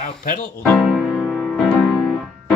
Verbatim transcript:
Out pedal or the